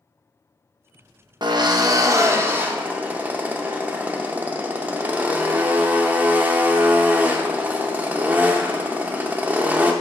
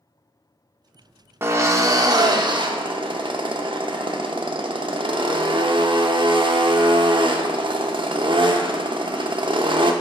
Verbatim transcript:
(no speech)